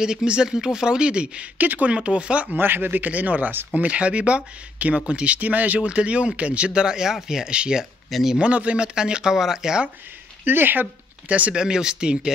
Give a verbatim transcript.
هذيك مازالت متوفره وليدي، كي تكون متوفره مرحبا بك العين والراس. امي الحبيبه كما كنتي شتي معايا جوله اليوم كانت جد رائعه، فيها اشياء يعني منظمه انيقه ورائعه. اللي حب تاع سبعمية وستين